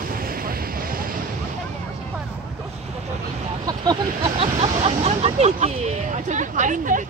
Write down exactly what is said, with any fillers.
완전 끝에 있지. 아 저기 발 있는데.